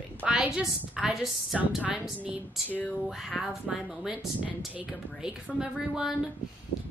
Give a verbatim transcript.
I just, I just sometimes need to have my moment and take a break from everyone.